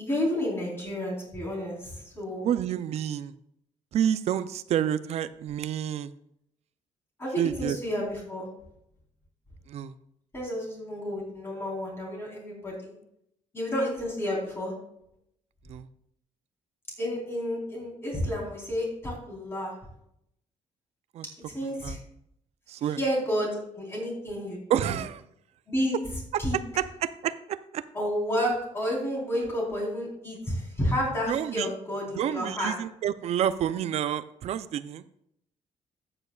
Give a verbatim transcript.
You're even in Nigeria, to be honest. What do So you mean? Please don't stereotype me. have you Sure you eaten get suya before? no. Let's just even go with the normal one that we know everybody. You've not eaten suya before. No. In in in Islam, we say takullah. What's It means takullah? Swear. fear God in anything you do, be it speak or work or even wake up or even eat. Have that Don't fear be of God in don't your be heart. using takunla for me now. Pronounce it again.